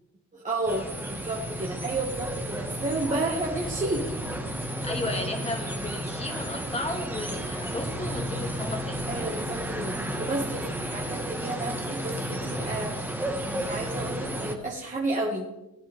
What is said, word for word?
آه، بالضبط كده، أيوه بالضبط كده، بس أنا امبارح ما بنحشيه. أيوه، يعني إحنا بنحشيه ونقطّعه ونرصه ونسيبه يتخمّر تاني. أيوه بالضبط كده، وبس يعني فاهمة اللي هي بقى بُصّي، آآ يعني عايزة أقول لِك ما يبقاش حامي أوي.